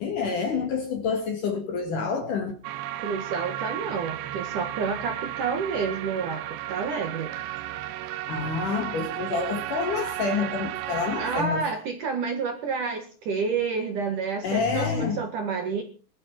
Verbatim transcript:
É, nunca escutou assim sobre Cruz Alta? Cruz Alta não, porque só pela capital mesmo, lá, Porto Alegre. Ah, pois Cruz Alta fica lá na Serra, também, fica lá na Serra. Ah, fica mais lá para a esquerda, né? Assim, próximo de É, Santa Maria.